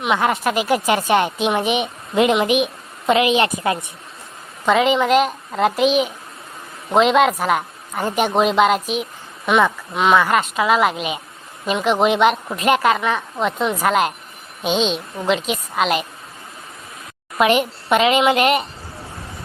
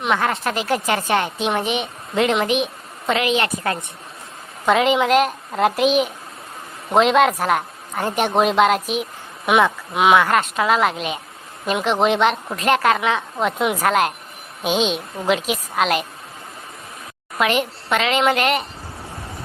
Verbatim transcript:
महाराष्ट्रात एकच चर्चा आहे, ती म्हणजे बीडमध्ये परळी या ठिकाणची. परळीमध्ये रात्री गोळीबार झाला आणि त्या गोळीबाराची हुमक महाराष्ट्राला लागली आहे. नेमकं गोळीबार कुठल्या कारणावरून झाला आहे हेही उघडकीस आलं आहे. पळे परळीमध्ये